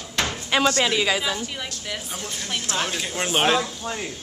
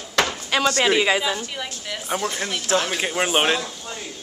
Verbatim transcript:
And what band are you guys in? Like this. I'm, we're, in, we're loaded.